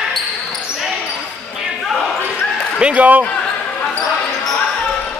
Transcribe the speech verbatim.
Bingo!